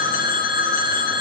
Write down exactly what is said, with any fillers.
(no speech)